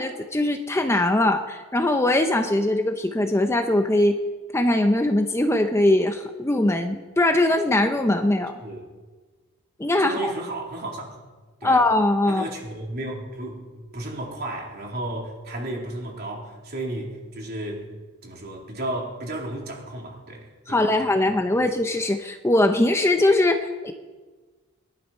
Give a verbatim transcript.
就是太难了。然后我也想学学这个匹克球，下次我可以看看有没有什么机会可以入门。不知道这个东西难入门没有？嗯，应该还好。这个东西很好，很好上手。哦对，它那个哦球没有不不是那么快，然后弹的也不是那么高，所以你就是怎么说，比较比较容易掌控吧。对，会好嘞，好嘞，好嘞，我也去试试。我平时就是